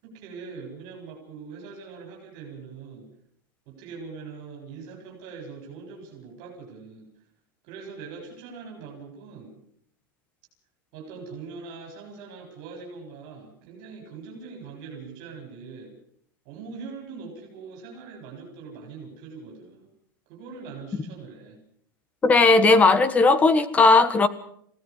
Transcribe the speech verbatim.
그렇게 그냥 막 그 회사 생활을 하게 되면은 어떻게 보면은 인사평가에서 좋은 점수를 못 받거든. 그래서 내가 추천하는 방법은 어떤 동료나 상사나 부하 직원과 굉장히 긍정적인 관계를 유지하는 게 업무 효율도 높이고 생활의 만족도를 많이 높여주거든. 그거를 나는 추천을 해. 그래, 내 말을 들어보니까 그렇